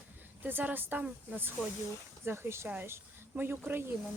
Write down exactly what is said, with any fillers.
Ти зараз там на сході захищаєш мою країну.